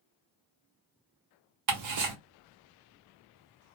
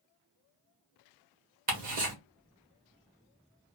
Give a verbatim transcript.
(no speech)